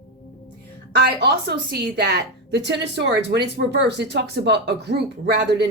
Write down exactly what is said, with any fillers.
I also see that the Ten of Swords, when it's reversed, it talks about a group rather than